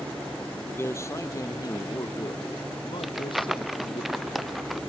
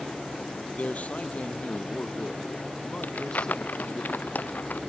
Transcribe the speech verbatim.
There's signs on here war good. Come on, Chris.